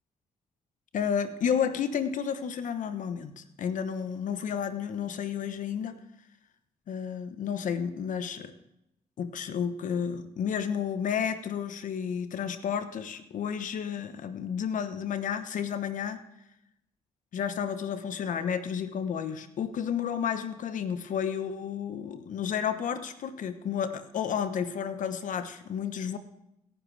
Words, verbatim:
Eh, eu aqui tenho tudo a funcionar normalmente. Ainda não, não fui a lado nenhum, não sei hoje ainda. Eh, não sei, mas o que, se- o que- mesmo metros e transportes, hoje eh, de, ma- de manhã, seis da manhã, já estava tudo a funcionar, metros e comboios. O que demorou mais um bocadinho foi o, nos aeroportos, porque como a- o- ontem foram cancelados muitos voos,